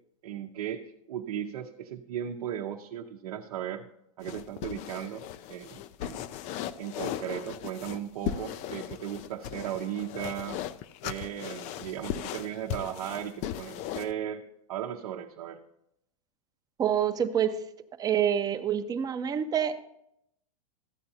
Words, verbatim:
en qué utilizas ese tiempo de ocio. Quisiera saber a qué te estás dedicando eh, en concreto. Cuéntame un poco qué, qué te gusta hacer ahorita, qué, digamos, que terminas de trabajar y qué te pones a hacer. Háblame sobre eso, a ver. José, pues eh, últimamente